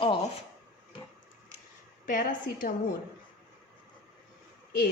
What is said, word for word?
of paracetamol